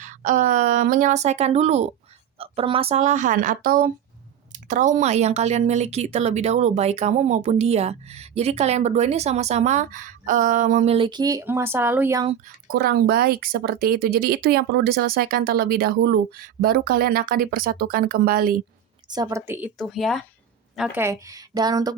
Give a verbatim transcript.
uh, menyelesaikan dulu permasalahan atau trauma yang kalian miliki terlebih dahulu, baik kamu maupun dia. Jadi kalian berdua ini sama-sama uh, memiliki masa lalu yang kurang baik seperti itu. Jadi itu yang perlu diselesaikan terlebih dahulu, baru kalian akan dipersatukan kembali. Seperti itu ya. Oke, okay. Dan untuk